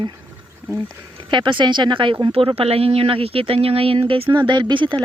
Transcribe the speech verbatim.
Kaya pasensya na kayo kung puro pala yun yung nakikita nyo ngayon guys, no? Dahil busy talaga.